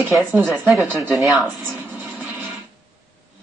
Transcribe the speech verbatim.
kez müzesine götürdüğünü yansıttı.